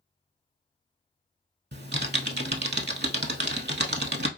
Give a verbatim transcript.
(no speech)